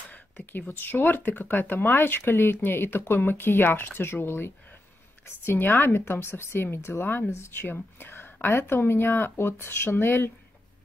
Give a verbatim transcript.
Такие вот шорты, какая-то маечка летняя и такой макияж тяжелый. С тенями, там, со всеми делами. Зачем? А это у меня от Chanel